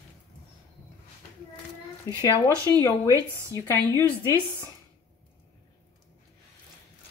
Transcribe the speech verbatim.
If you are washing your weights, you can use this